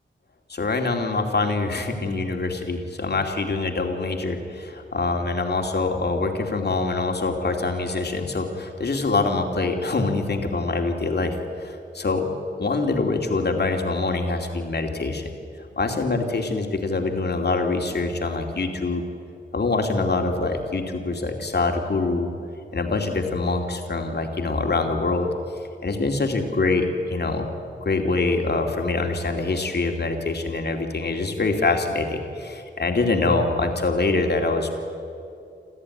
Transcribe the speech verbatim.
So right now I'm a final year in university. So I'm actually doing a double major, um, and I'm also uh, working from home, and I'm also a part-time musician. So there's just a lot on my plate when you think about my everyday life. So one little ritual that brightens my morning has to be meditation. Why I say meditation is because I've been doing a lot of research on like YouTube. I've been watching a lot of like YouTubers like Sadhguru and a bunch of different monks from like you know around the world, and it's been such a great you know great way uh, for me to understand the history of meditation and everything. It's just very fascinating. And I didn't know until later that I was